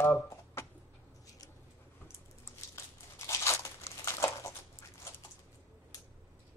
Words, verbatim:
Uh,